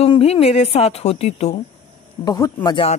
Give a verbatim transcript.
तुम भी मेरे साथ होती तो बहुत मजा आता।